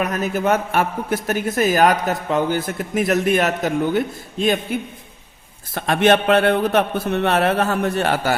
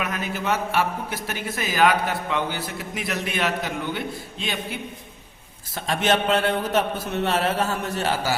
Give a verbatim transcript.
पढ़ाने के बाद आपको किस तरीके से याद कर पाओगे, इसे कितनी जल्दी याद कर लोगे, ये आपकी अभी आप पढ़ रहे होगे तो आपको समझ में आ रहा होगा हाँ मुझे आता है।